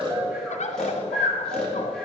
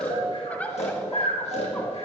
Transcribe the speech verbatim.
(no speech)